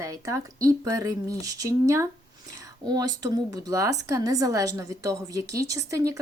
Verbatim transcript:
так, і переміщення. Ось, тому, будь ласка, незалежно від того, в якій частині